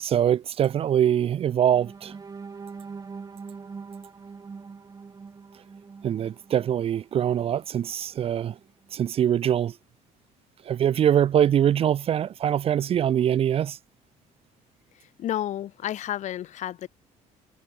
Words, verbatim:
So it's definitely evolved. And it's definitely grown a lot since uh, since the original. Have you, have you ever played the original Fan- Final Fantasy on the N E S? No, I haven't had the